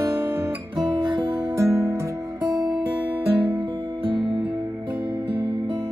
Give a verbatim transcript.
(no speech)